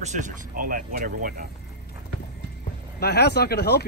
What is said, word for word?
scissors, all that, whatever, whatnot. My hat's not gonna help you.